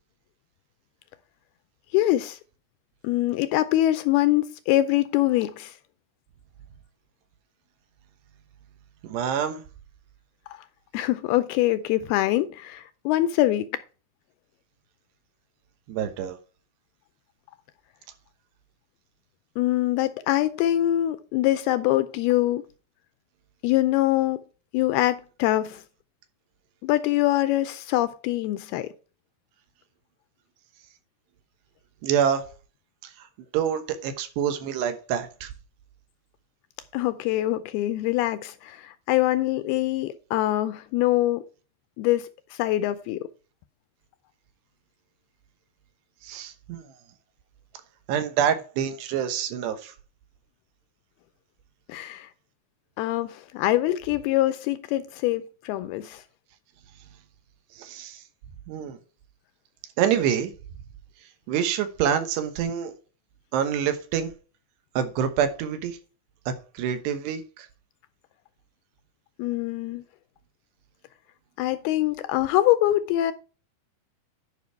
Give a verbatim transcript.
Yes, mm, it appears once every two weeks. Ma'am, Okay, okay, fine. Once a week. better. Mm, but I think this about you. You know, you act tough, but you are a softy inside. Yeah, don't expose me like that. Okay, okay, relax. I only uh, know this side of you. And that dangerous enough. Uh, I will keep your secret safe, promise. Hmm. Anyway, we should plan something unlifting, a group activity, a creative week. Mm, I think, uh, how about a